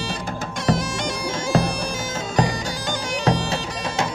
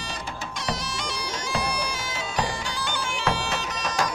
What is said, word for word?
(no speech)